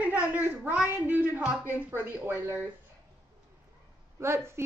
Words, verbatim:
Contenders Ryan Nugent-Hopkins for the Oilers. Let's see.